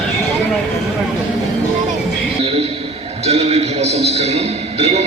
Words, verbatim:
ജലവിഭവ സംസ്കരണം, ദ്രവ